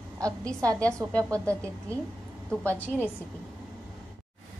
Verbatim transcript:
अगदी साध्या सोप्या पद्धतीतली तुपाची रेसिपी।